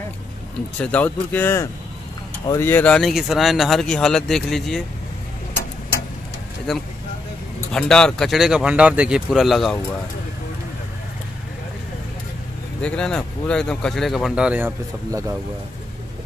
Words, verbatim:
अच्छा, दाऊदपुर के हैं। और ये रानी की सराय नहर की हालत देख लीजिए, एकदम भंडार, कचड़े का भंडार देखिए पूरा लगा हुआ है। देख रहे हैं ना, पूरा एकदम कचड़े का भंडार यहाँ पे सब लगा हुआ है।